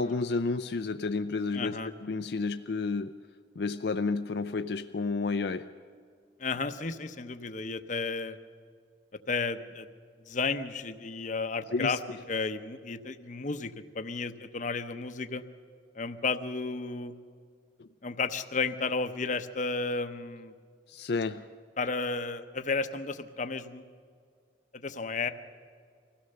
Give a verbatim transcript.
alguns anúncios até de empresas bastante Aham. conhecidas que vê-se claramente que foram feitas com A I. Aham, sim, sim, sem dúvida. E até, até eh, desenhos e, e a arte Sim, sim. gráfica e, mu- e até- e música, que para mim eu estou na área da música, é um bocado, é um bocado estranho estar a ouvir esta. hum, Sim. Estar a, a ver esta mudança, porque há mesmo. Atenção, é.